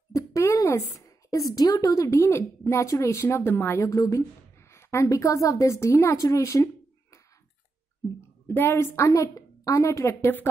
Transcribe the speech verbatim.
The paleness is due to the denaturation of the myoglobin, and because of this denaturation, there is unat unattractive